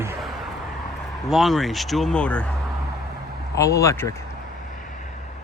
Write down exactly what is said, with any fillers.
long range dual motor, all electric.